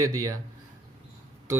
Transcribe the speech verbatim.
दे दिया तो